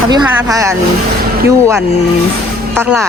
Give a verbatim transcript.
พี่พานาพากันอยู่อันปักหลา